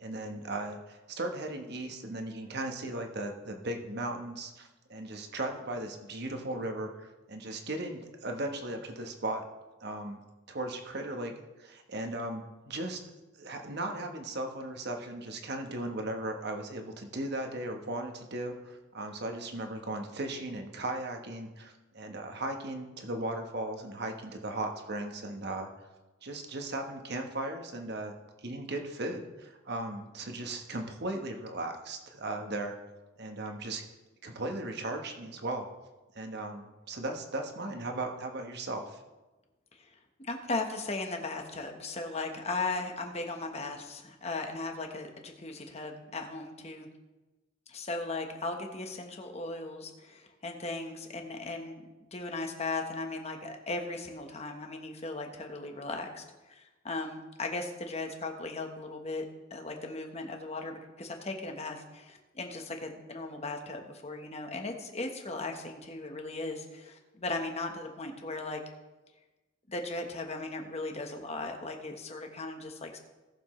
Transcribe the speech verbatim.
and then, uh, start heading east, and then you can kinda see, like, the the big mountains and just driving by this beautiful river and just getting eventually up to this spot, um, towards Crater Lake, and, um, just ha not having cell phone reception, just kinda doing whatever I was able to do that day or wanted to do. Um, so I just remember going fishing and kayaking and, uh, hiking to the waterfalls and hiking to the hot springs and, uh, just just having campfires and, uh, eating good food. Um, so just completely relaxed, uh, there and, um, just completely recharged me as well. And, um, so that's that's mine. How about how about yourself? I would have to say in the bathtub. So like I I'm big on my baths, uh, and I have like a, a jacuzzi tub at home too. So like I'll get the essential oils and things and and do an ice bath, and I mean like uh, every single time. I mean you feel like totally relaxed. Um, I guess the jets probably help a little bit, uh, like the movement of the water, because I've taken a bath in just like a, a normal bathtub before, you know, and it's it's relaxing too. It really is. But I mean, not to the point to where like the jet tub. I mean, it really does a lot. Like it sort of kind of just like